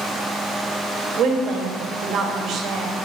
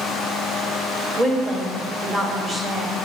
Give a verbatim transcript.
with them, not understand.